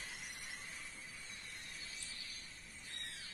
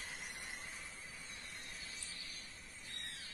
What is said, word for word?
(no speech)